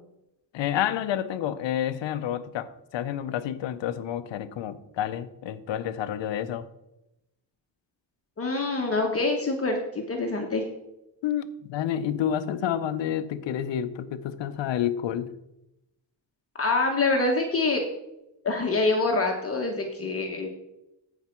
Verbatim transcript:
Eh, ah, no, ya lo tengo. Eh, es en robótica. Estoy haciendo un bracito, entonces supongo que haré como dale en todo el desarrollo de eso. Mm, ok, súper, qué interesante. Mm, dale, ¿y tú has pensado a dónde te quieres ir? ¿Por qué estás cansada del alcohol? Ah, la verdad es de que ah, ya llevo rato desde que